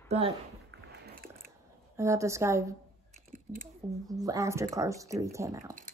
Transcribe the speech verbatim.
But I got this guy after Cars three came out.